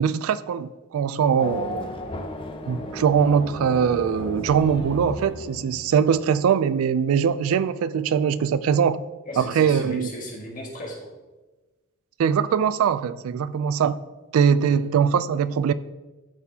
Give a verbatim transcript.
Le stress qu'on qu'on ressent en- durant notre, euh, durant mon boulot, en fait, c'est c'est- c'est un peu stressant, mais, mais, mais j'en- j'aime en fait le challenge que ça présente. Ouais, c'est c'est- Après, c'est du, euh, c'est- c'est du bon stress, quoi. c'est exactement ça, en fait, c'est exactement ça. T'es, t'es, t'es en face à des problèmes